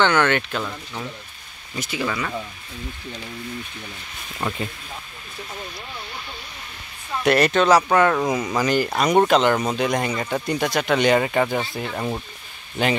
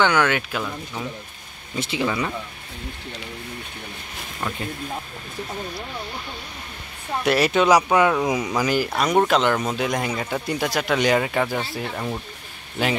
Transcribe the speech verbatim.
না red colour মিষ্টি colour না মিষ্টি কালার মিষ্টি কালার ওকে তো এটা হলো আপনার মানে আঙ্গুর কালারের মধ্যে লেহেঙ্গাটা তিনটা চারটা লেয়ারের কাজ আছে আঙ্গুর লেহেঙ্গা